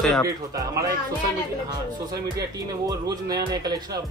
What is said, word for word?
update होता है हमारा एक सोशल मीडिया हाँ सोशल मीडिया टीम है, वो रोज नया नया कलेक्शन